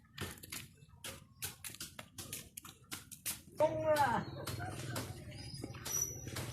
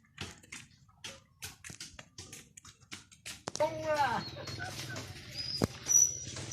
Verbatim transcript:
Yeah.